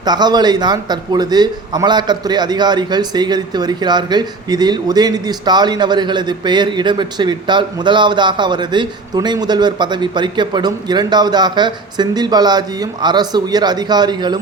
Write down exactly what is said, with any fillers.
தகவலை தான் தற்பொழுது அமலாக்கத்துறை அதிகாரிகள் சேகரித்து வருகிறார்கள். இதில் உதயநிதி ஸ்டாலின் அவர்களது பெயர் இடம்பெற்றுவிட்டால் முதலாவதாக அவரது துணை முதல்வர் பதவி பறிக்கப்படும். இரண்டாவதாக செந்தில் பாலாஜியும் அரசு உயர் அதிகாரிகளும்